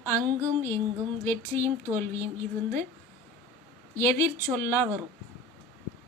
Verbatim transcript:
அங்கும் இங்கும் வெற்றியும் தோல்வியும் இது வந்து எதிர் சொல்லா வரும்.